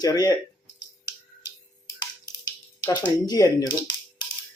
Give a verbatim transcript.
ചെറിയ കഷ്ണം ഇഞ്ചി അരിഞ്ഞതും